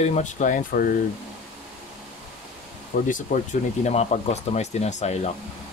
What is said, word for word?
very much, client, for for this opportunity na makapag-customize din ng Silac.